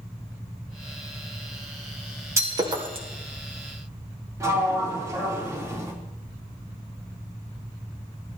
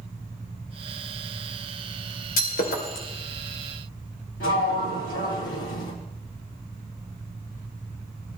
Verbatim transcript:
(no speech)